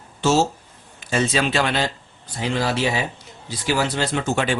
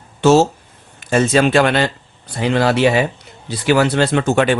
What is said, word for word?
तो एलसीएम क्या मैंने साइन बना दिया है, जिसकी वजह से मैं इसमें टू का टेबल